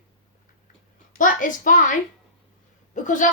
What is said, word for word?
But it's fine, because that's